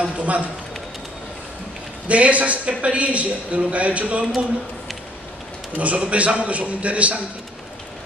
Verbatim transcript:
automático. De esas experiencias, de lo que ha hecho todo el mundo, nosotros pensamos que son interesantes